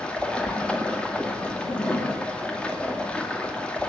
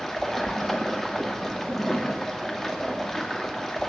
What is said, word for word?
(no speech)